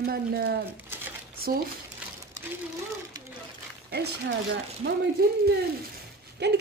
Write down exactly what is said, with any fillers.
كمان صوف. ايش هذا؟ ماما جنن.